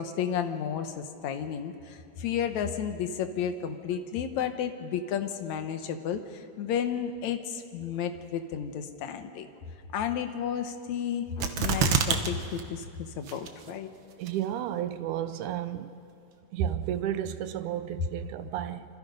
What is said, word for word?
exhausting and more sustaining. Fear doesn't disappear completely, but it becomes manageable when it's met with understanding. And it was the nice topic to discuss about, right? Yeah, it was. Um, yeah, we will discuss about it later. Bye.